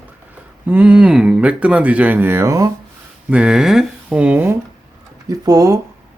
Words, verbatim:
음, 매끈한 디자인이에요. 네, 어, 이뻐.